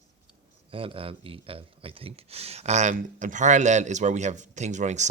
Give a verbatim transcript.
L L E L, I think. Um, and parallel is where we have things running